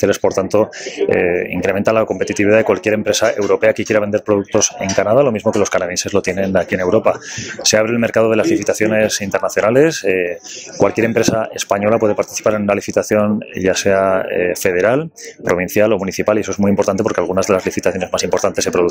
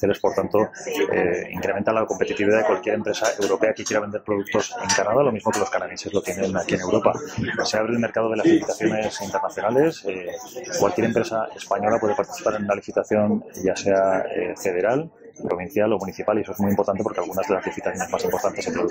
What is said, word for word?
aranceles, por tanto, eh, incrementa la competitividad de cualquier empresa europea que quiera vender productos en Canadá, lo mismo que los canadienses lo tienen aquí en Europa. Se abre el mercado de las licitaciones internacionales. Eh, cualquier empresa española puede participar en una licitación, ya sea eh, federal, provincial o municipal, y eso es muy importante porque algunas de las licitaciones más importantes se producen